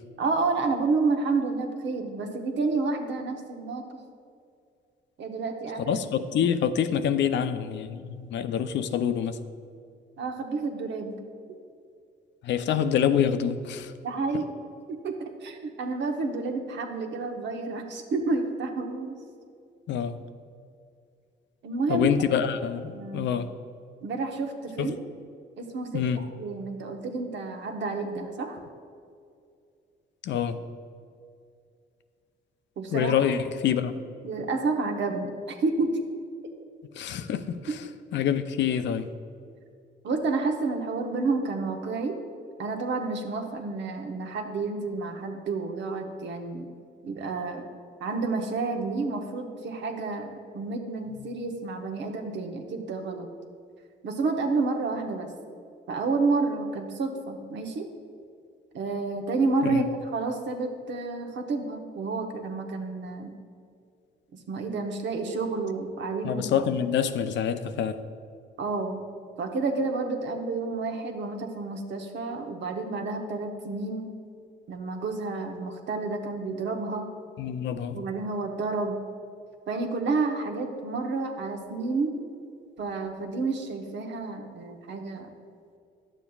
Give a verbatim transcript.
اه اه لا انا بقول لهم الحمد لله بخير، بس دي تاني واحده نفس الموقف. هي دلوقتي قاعده. خلاص حطيه حطيه في مكان بعيد عنهم، يعني ما يقدروش يوصلوا له مثلا. اه اخبيه في الدولاب. هيفتحوا الدولاب وياخدوه. ده حقيقي. انا بقى في الدولاب بحبل كده صغير عشان ما يفتحوش. اه. طب المهم. وانت بقى؟ اه. امبارح شفت فيلم شفت. اسمه ست امم. ايام، انت قلت لي انت عدى عليك ده صح؟ اه. وايه وبصراحه رأيك فيه بقى؟ للاسف عجبني. عجبك فيه ايه طيب؟ بص انا حاسه ان الحوار بينهم كان واقعي. انا طبعا مش موافقه ان ان حد ينزل مع حد ويقعد يعني يبقى عنده مشاعر ليه، المفروض في حاجه كوميتمنت سيريس مع بني ادم تاني، اكيد ده غلط. بس هما اتقابلوا مره واحده بس، فاول مره كانت صدفه ماشي. آه، تاني مرة هي كانت امم. خلاص سابت آه خطيبها، وهو ك- لما كان آه اسمه ايه ده مش لاقي شغل وعليه اه بس هو كان ديون. متدشمل ساعتها فعلا. اه. فكده كده برضه اتقابلوا يوم واحد وماتت في المستشفى، وبعدين بعدها بثلاث سنين لما جوزها المختل ده كان بيضربها، نضربها. وبعدين هو اتضرب. فيعني كلها حاجات مرة على سنين. ف... فدي مش شايفاها آه، حاجة